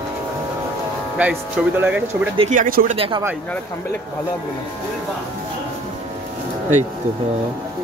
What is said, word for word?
Guys ছবি তোলা গেছে, ছবিটা দেখি আগে, ছবিটা দেখা ভাই, নাহলে থাম্বনেলে ভালো হবে না। এই তো